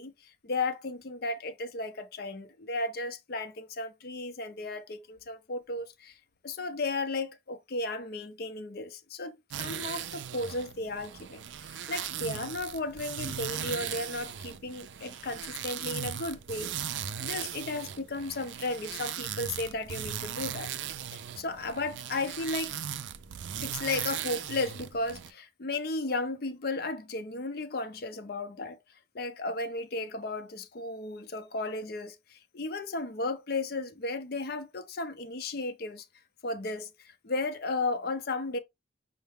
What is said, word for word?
They are thinking that it is like a trend. They are just planting some trees and they are taking some photos. So they are like, okay, I'm maintaining this. So some of the poses they are giving, like they are not watering it daily or they are not keeping it consistently in a good way. Just it has become some trend. If some people say that you need to do that. So, uh, but I feel like it's like a hopeless because many young people are genuinely conscious about that. Like uh, when we take about the schools or colleges, even some workplaces where they have took some initiatives for this, where uh, on some days